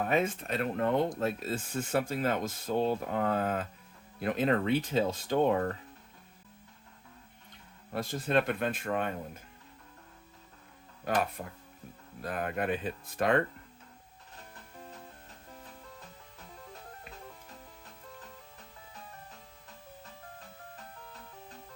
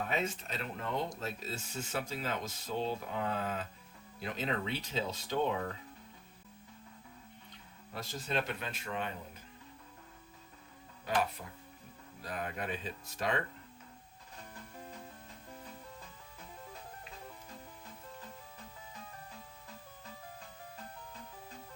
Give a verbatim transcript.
I don't know. Like, this is something that was sold, uh, you know, in a retail store. Let's just hit up Adventure Island. Oh, fuck. Uh, I gotta hit start.